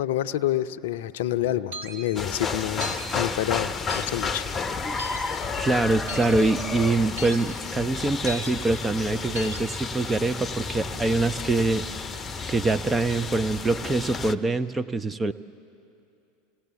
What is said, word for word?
A conversa es eh, echándole algo al medio, así como muy parado, claro, claro, y, y pues casi siempre así, pero también hay diferentes tipos de arepa porque hay unas que, que ya traen, por ejemplo, queso por dentro que se suele